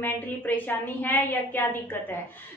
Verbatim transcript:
Mentally परेशानी है या क्या दिक्कत है।